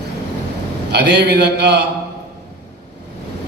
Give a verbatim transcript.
అదేవిధంగా